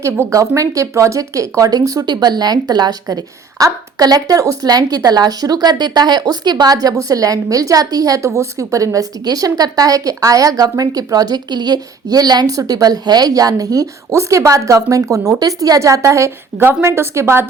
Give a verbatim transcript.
कि वो गवर्नमेंट के प्रोजेक्ट के अकॉर्डिंग सूटेबल लैंड तलाश करे। अब कलेक्टर उस लैंड की तलाश शुरू कर देता है। उसके बाद जब उसे लैंड मिल जाती है तो वो उसके ऊपर इन्वेस्टिगेशन करता है कि आया गवर्नमेंट के प्रोजेक्ट के लिए ये लैंड सूटेबल है या नहीं। उसके बाद गवर्नमेंट को नोटिस दिया जाता है। गवर्नमेंट उसके बाद